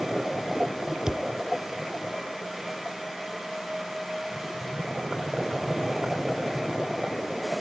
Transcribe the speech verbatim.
(no speech)